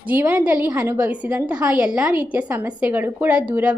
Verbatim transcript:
ಜೀವನದಲ್ಲಿ ಅನುಭವಿಸಿದಂತಹ ಎಲ್ಲ ರೀತಿಯ ಸಮಸ್ಯೆಗಳು ಕೂಡ ದೂರ